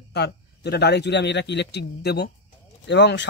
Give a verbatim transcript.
তার, তো এটা ডাইরেক্ট জুড়ে আমি এটা ইলেকট্রিক দেবো এবং